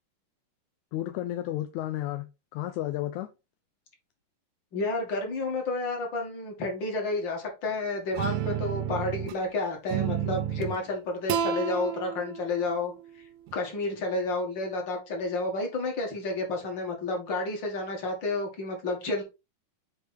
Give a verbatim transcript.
Tour करने का तो बहुत प्लान है यार। कहाँ चला जाए बता। यार गर्मियों में तो यार अपन ठंडी जगह ही जा सकते हैं। दिमाग में तो पहाड़ी इलाके आते हैं, मतलब हिमाचल प्रदेश चले जाओ, उत्तराखंड चले जाओ, कश्मीर चले जाओ, लेह लद्दाख चले जाओ। भाई तुम्हें कैसी जगह पसंद है? मतलब गाड़ी से जाना चाहते हो कि मतलब चिल?